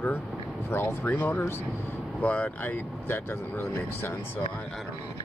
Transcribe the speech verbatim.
for all three motors, but I that doesn't really make sense, so I, I don't know.